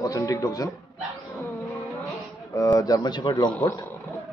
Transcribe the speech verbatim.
Authentic dog, German Shepherd long coat.